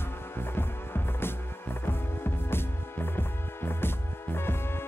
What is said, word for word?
(no speech)